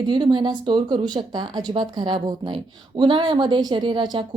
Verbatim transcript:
दीड महिना स्टोअर करू शकता, अजिबात खराब होत नाही. उन्हाळ्यामध्ये शरीराच्या